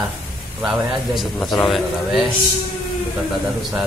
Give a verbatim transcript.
Raweh aja gitu. Raweh. Raweh. Bukan tadarusan.